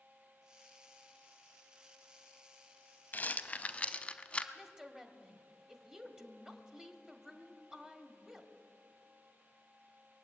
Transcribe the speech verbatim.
Mister Redmain, if you do not leave the room, I will.